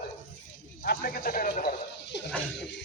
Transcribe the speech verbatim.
আপনি কিন্তু বেরোতে পারবেন।